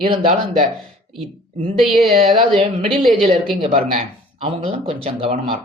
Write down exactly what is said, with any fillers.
இருந்தாலும் இந்த இந்த அதாவது மிடில் ஏஜில் இருக்கீங்க பாருங்க, அவங்களாம் கொஞ்சம் கவனமாக இருக்கும்.